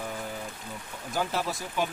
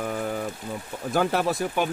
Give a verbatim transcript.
जनता बस्यो, पब्लिक